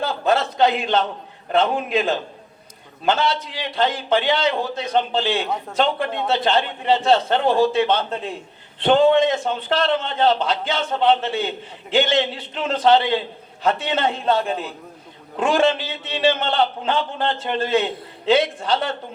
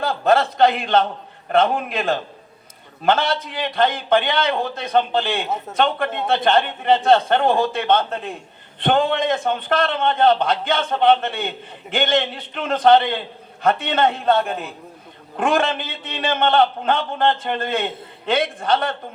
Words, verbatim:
बरच काही राहून गेलं. मनाची ये ठाई पर्याय होते संपले, चौकटीचं चारित्र्याचा सर्व होते बांधले. सोवळे संस्कार माझ्या भाग्यास बांधले, गेले निष्ठून सारे हाती नाही लागले. क्रूर नीतीने मला पुन्हा पुन्हा छळले, एक झालं